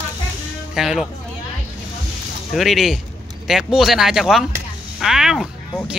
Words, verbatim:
แทงเลยลูกถือดีๆแตกบู้เส้นหายจากของอ้าวโอเค